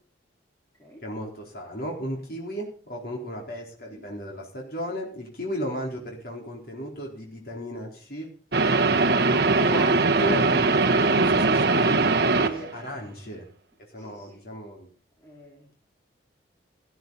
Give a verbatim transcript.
Okay. Che è molto sano, un kiwi o comunque una pesca, dipende dalla stagione. Il kiwi lo mangio perché ha un contenuto di vitamina C, arance, che sono, diciamo, eh,